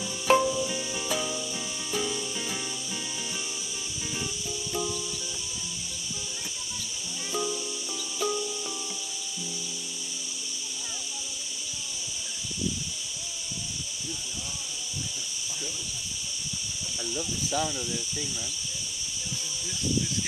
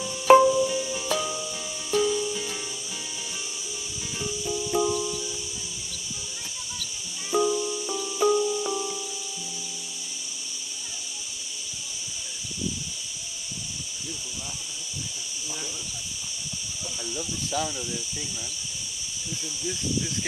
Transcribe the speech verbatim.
I love the sound of the thing, man. Listen, this this